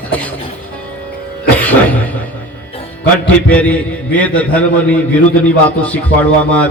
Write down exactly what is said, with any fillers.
કંઠી પહેરી વેદ ધર્મની વિરુદ્ધની વાતો શીખવાડવામાં